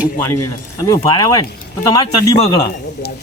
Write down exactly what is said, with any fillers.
પાણી મેળે તમે ઉભા રહ્યા હોય ને તો તમારે ચડી બગડે.